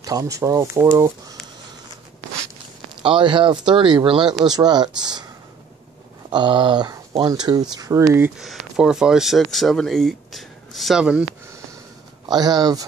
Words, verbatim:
Thomas Farrell foil. I have thirty Relentless Rats. Uh, one, two, three, four, five, six, seven, eight, seven. I have